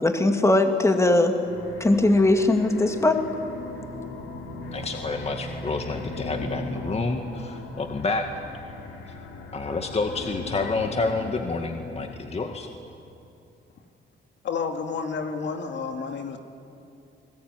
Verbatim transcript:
Looking forward to the continuation of this book. Thanks so very much, Rosemary. Good to have you back in the room. Welcome back. Uh, let's go to Tyrone. Tyrone, good morning. Mike is yours. Hello, good morning, everyone. Uh, my name is